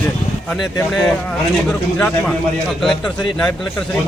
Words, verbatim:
અને તેમણે સમગ્ર ગુજરાતમાં કલેક્ટર શ્રી નાયબ કલેક્ટર શ્રી